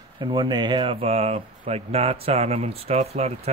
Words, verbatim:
And when they have uh, like knots on them and stuff, a lot of times